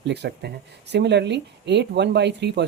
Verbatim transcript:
लिख सकते हैं। Similarly at one by three